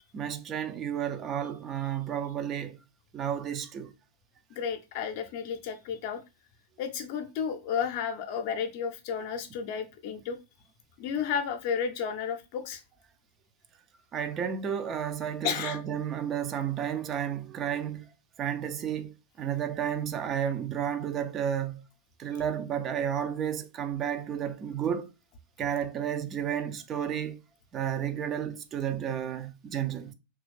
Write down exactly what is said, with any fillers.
Mustard, you will all uh, probably love this too. Great, I'll definitely check it out. It's good to uh, have a variety of genres to dive into. Do you have a favorite genre of books? I tend to uh, cycle through them, and uh, sometimes I am crying fantasy, and other times I am drawn to that uh, thriller. But I always come back to that good, characterized, driven story, the regardless to that uh, genre.